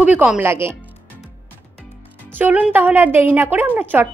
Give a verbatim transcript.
খুবই কম লাগে। চলুন তাহলে আর দেরি না করে আমরা চট